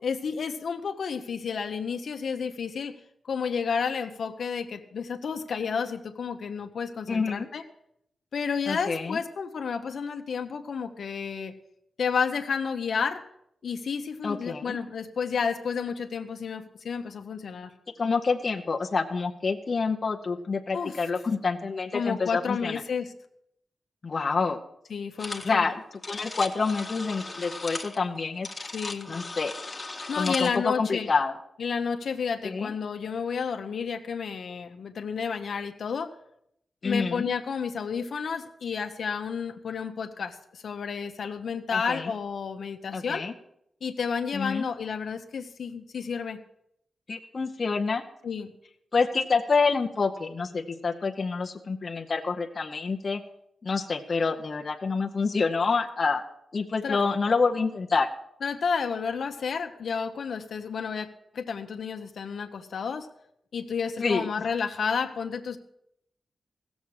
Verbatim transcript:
Es sí, es un poco difícil, al inicio sí es difícil como llegar al enfoque de que ves a todos callados y tú como que no puedes Ujú. concentrarte, pero ya Okey. después, conforme va pasando el tiempo, como que te vas dejando guiar y sí, sí fun Okey. bueno, después ya después de mucho tiempo sí me sí me empezó a funcionar. ¿Y como qué tiempo? O sea, ¿como qué tiempo tú de Uf, practicarlo constantemente te como empezó a cuatro funcionar? meses. Guau. Sí, fue O mucho. sea, tú poner cuatro meses de de esfuerzo también es, no Sí. sé, No, y como que en un la poco noche, complicado. en la noche, fíjate, ¿Sí? cuando yo me voy a dormir, ya que me me terminé de bañar y todo, me Ujú. ponía como mis audífonos y hacía un ponía un podcast sobre salud mental Okey. o meditación, Okey. y te van Ujú. llevando, y la verdad es que sí, sí sirve. Sí funciona. Sí. Pues, quizás fue el enfoque, no sé, quizás fue que no lo supe implementar correctamente, no sé, pero de verdad que no me funcionó, ah, y pues Tra lo no lo volví a intentar. trata de volverlo a hacer ya cuando estés bueno, ya que también tus niños estén acostados y tú ya estés como más Sí. relajada, ponte tus